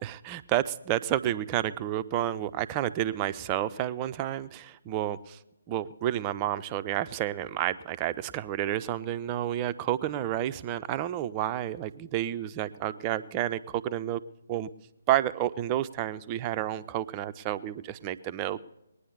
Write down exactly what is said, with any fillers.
That's that's something we kinda grew up on. Well, I kinda did it myself at one time. Well well, really, my mom showed me. I'm saying it I like I discovered it or something. No, yeah, coconut rice, man. I don't know why, like, they use, like, orga organic coconut milk. Well, by the oh, in those times, we had our own coconuts, so we would just make the milk.